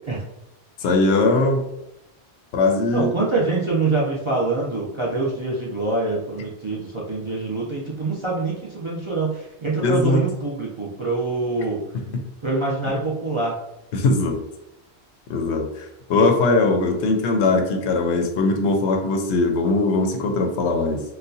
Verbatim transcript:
Isso aí é Não, frase. quanta gente eu não já vi falando, cadê os dias de glória prometidos, só tem dias de luta, e tipo, não sabe nem quem é Sobrinho do Chorão. Entra para o domínio Exato. público, para o imaginário popular. Exato. Exato. Ô, Rafael, eu tenho que andar aqui, cara, mas foi muito bom falar com você. Vamos, vamos se encontrar para falar mais.